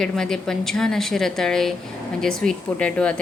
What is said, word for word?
साईडमध्ये पण छान असे रताळे म्हणजे स्वीट पोटॅटो आता